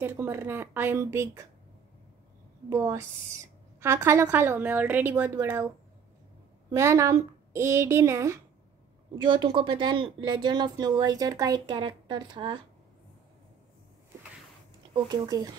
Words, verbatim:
तेरे को मरना है। I am big boss. हाँ खा लो खा लो, मैं ऑलरेडी बहुत बड़ा हूँ। मेरा नाम एडिन है, जो तुमको पता है लेजेंड ऑफ नोवाइजर का एक कैरेक्टर था। Okay okay